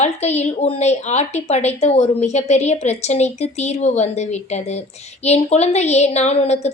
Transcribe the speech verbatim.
வாழ்க்கையில் உன்னை ஆட்டி படைத்த ஒரு மிகப்பெரிய பிரச்சனைக்கு தீர்வு வந்துவிட்டது. என் குழந்தையே, நான் உனக்கு